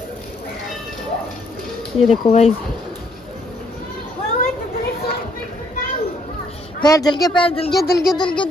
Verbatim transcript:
ये देखो गाइस, पैर जल गया, पैर जल गया, जल गया, जल गया।